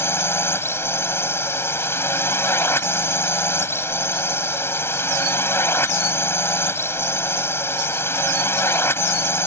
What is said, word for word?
(no speech)